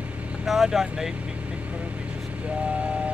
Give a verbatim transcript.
No, I don't need big, big crew. We just uh,